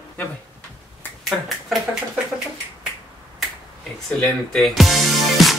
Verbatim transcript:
Ya pues. Para, para, para, para, para, para. Excelente.